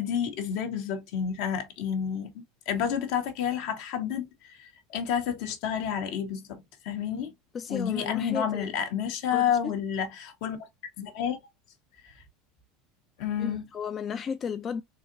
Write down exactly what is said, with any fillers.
دي إزاي بالضبط يعني؟ ف يعني الbudget بتاعتك هي اللي هتحدد أنتِ عايزة تشتغلي على إيه بالضبط، فاهماني؟ بُصّي، هو وتجيبي من أنهي نوع ناحية من الأقمشة الbudget وال والمستلزمات. إمم، إمم. هو من ناحية الbud